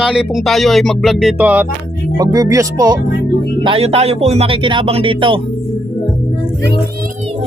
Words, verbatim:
Kali pong tayo ay mag-vlog dito at mag-views po. Tayo-tayo po yung makikinabang dito.